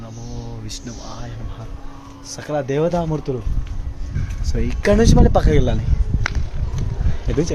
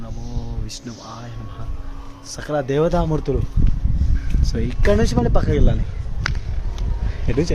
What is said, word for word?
నమో విష్ణువాయ నమః. సకల దేవతామూర్తులు. సో ఇక్కడ నుంచి మళ్ళీ పక్కకి వెళ్ళాలి. ఎటు